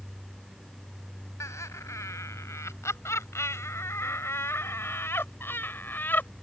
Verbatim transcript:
(no speech)